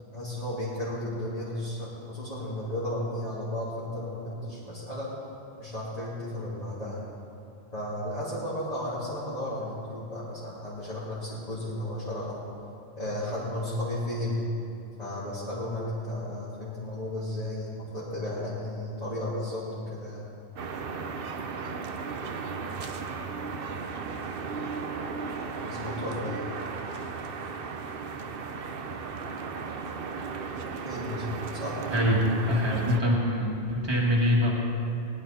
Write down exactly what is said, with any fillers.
بحس إن هو بيكروت الدنيا، خصوصا لما الرياضة مبنية على بعض، فأنت لو ما فهمتش مسألة مش هتعرف تفهم اللي بعدها. فللأسف بقى بطلع على نفسي، أنا بدور على اليوتيوب بقى مثلا حد شرح نفس الجزء اللي هو شرحه، آه، حد من صحابي فهم، فبسأله هل أنت فهمت الموضوع ده إزاي؟ المفروض أتبع أنهي طريقة بالظبط وكده يعني. مظبوط ولا إيه؟ أيوة مظبوط صح. حلو. أه، أنت بتعمل إيه بقى؟